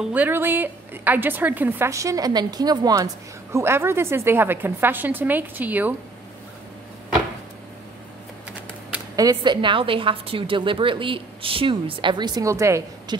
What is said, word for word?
Literally, I just heard confession and then King of Wands. Whoever this is, they have a confession to make to you. And it's that now they have to deliberately choose every single day to